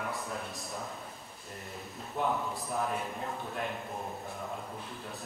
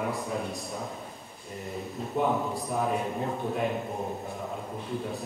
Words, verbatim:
la nostra vista, eh, in quanto stare molto tempo eh, al computer